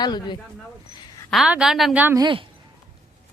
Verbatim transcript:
ચાલુ જોઈએ. હા ગાંડા ગામ હે.